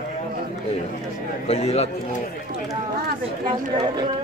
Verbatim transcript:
Eh, kayu lah tu.